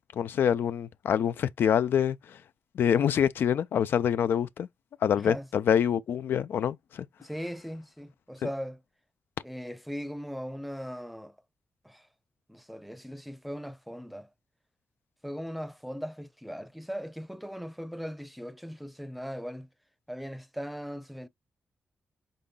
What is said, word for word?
Como no sé, algún, algún festival de, de música chilena, a pesar de que no te gusta. Ah, tal vez, Ajá, tal vez ahí hubo cumbia o no. Sí, sí, sí, sí. O sí. sea, eh, fui como a una... No sabría decirlo si fue una fonda. Fue como una fonda festival, quizás. Es que justo cuando fue para el dieciocho entonces nada, igual habían stands,